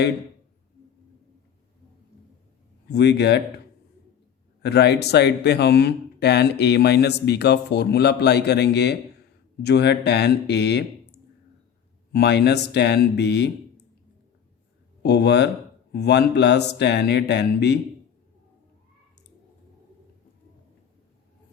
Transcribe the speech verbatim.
we get right side पे हम tan a minus B का फॉर्मूला अप्लाई करेंगे जो है tan a minus tan b over one plus tan a tan b।